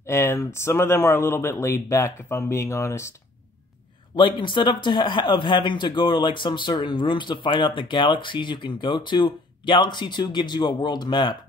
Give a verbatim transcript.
And some of them are a little bit laid back, if I'm being honest. Like, instead of to ha of having to go to, like, some certain rooms to find out the galaxies you can go to, Galaxy two gives you a world map.